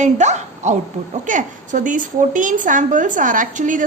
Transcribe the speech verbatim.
the output. Okay, so these fourteen samples are actually the